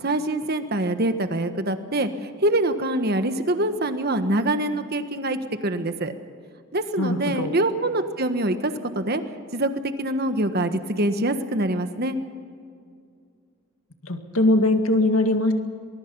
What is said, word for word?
最新センターやデータが役立って、日々の管理やリスク分散には長年の経験が生きてくるんです。ですなので、るほど。両方の強みを生かすことで、持続的な農業が実現しやすくなりますね。とっても勉強になりました。